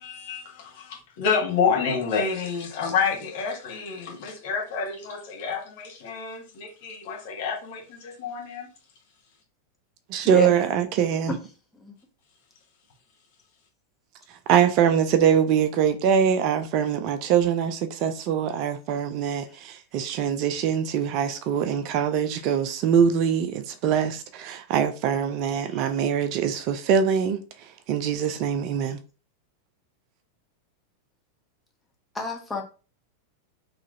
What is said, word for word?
Good morning, ladies. All right, Ashley, Miss Erica, do you want to say your affirmations? Nikki, you want to say your affirmations this morning? Sure, I can. I affirm that today will be a great day. I affirm that my children are successful. I affirm that this transition to high school and college goes smoothly. It's blessed. I affirm that my marriage is fulfilling. In Jesus' name, amen. I affirm